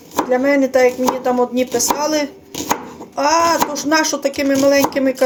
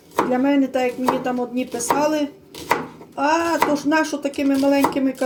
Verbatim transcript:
Для мене, так як мені там одні писали, а, то ж нащо такими маленькими